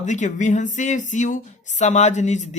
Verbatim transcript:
देखिए विहंसे शिव समाज निज